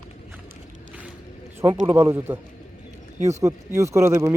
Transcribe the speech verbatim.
সম্পূর্ণ ভালো জুতা, ইউজ ইউজ করা যাবে।